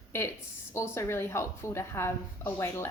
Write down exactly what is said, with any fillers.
It's also really helpful to have a way to let